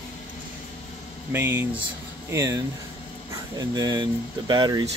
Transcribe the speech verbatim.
mains in, and then the batteries